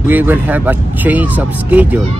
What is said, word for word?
we will have a change of schedule.